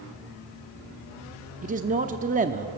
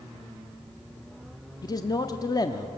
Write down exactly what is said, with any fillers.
It is not a dilemma.